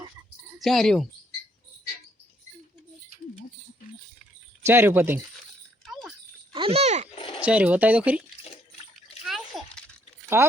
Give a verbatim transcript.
ક્યાં રહ્યું ચાર રહ્યું પતંગ ચાર રહ્યું બતાવી દો ખરી